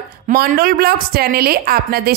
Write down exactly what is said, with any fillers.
Mondal blogs চ্যানেলে আপনাদের